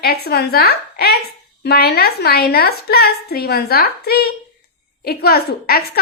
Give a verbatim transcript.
x one जा x, minus minus plus, three one जा three, equals to x